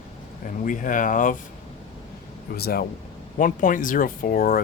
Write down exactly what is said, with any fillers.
And we have, it was at one point zero four.